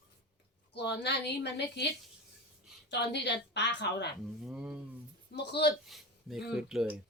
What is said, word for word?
ก่อนหน้านี้มันไม่คิดตอนที่จะปาเขาน่ะเมื่อคืนไม่คิดเลย